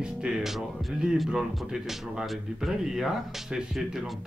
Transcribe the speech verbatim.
Il libro lo potete trovare in libreria, se siete lontani